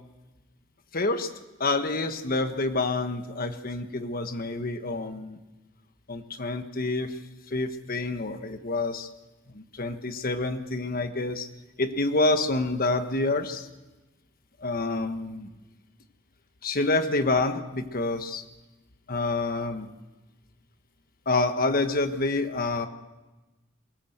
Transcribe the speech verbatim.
First, Alice left the band. I think it was maybe on on twenty fifteen or it was twenty seventeen, I guess. It, it was on that years. Um, she left the band because um, uh, allegedly uh,